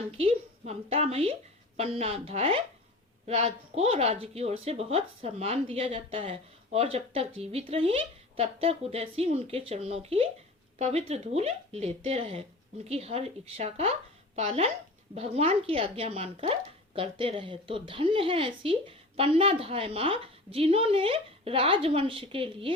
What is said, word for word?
की ममतामयी पन्नाध्याय राज को राज्य की ओर से बहुत सम्मान दिया जाता है और जब तक जीवित रही तब तक उदय सिंह उनके चरणों की पवित्र धूल लेते रहे। उनकी हर इच्छा का पालन भगवान की आज्ञा मानकर करते रहे। तो धन्य है ऐसी पन्नाधाय माँ जिन्होंने राजवंश के लिए